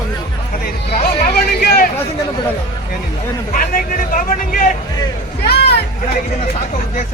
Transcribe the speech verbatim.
ಬಾಬಣ್ಣಂಗೆ ಬಾಬಣ್ಣಂಗೆ ಸಾಕೋ ಉದ್ದೇಶ